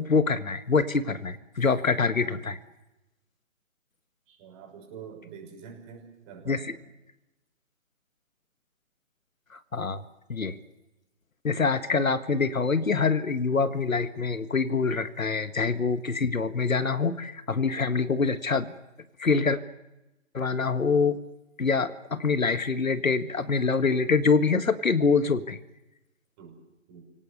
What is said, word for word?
वो करना है, वो अचीव करना है, जो आपका टारगेट होता है। और आप उसको बेझिझक थे करने में? जैसे हाँ, ये जैसे आजकल आपने देखा होगा कि हर युवा अपनी लाइफ में कोई गोल रखता है, चाहे वो किसी जॉब में जाना हो, अपनी फैमिली को कुछ अच्छा फील करवाना हो, या अपनी लाइफ रिलेटेड, अपने लव रिलेटेड जो भी है, सबके गोल्स होते हैं। हुँ, हुँ।